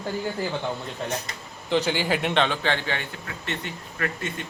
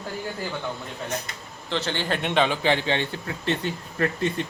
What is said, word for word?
तरीके से ये बताओ मुझे पहले। तो चलिए हेडिंग डालो प्यारी प्यारी सी प्रिट्टी सी प्रिट्टी सी